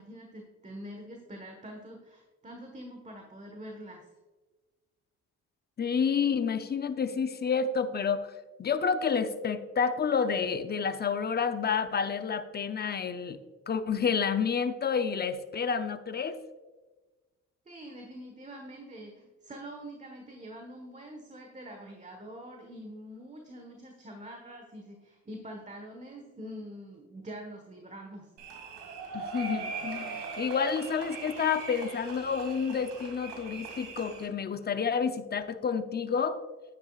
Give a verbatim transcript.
Imagínate tener que esperar tanto, tanto tiempo para poder verlas. Sí, imagínate, sí es cierto, pero yo creo que el espectáculo de, de las auroras va a valer la pena el congelamiento y la espera, ¿no crees? Sí, definitivamente. Solo únicamente llevando un buen suéter abrigador y muchas, muchas chamarras y, y pantalones, mm, ya nos libramos. Igual, ¿sabes qué? Estaba pensando un destino turístico que me gustaría visitar contigo.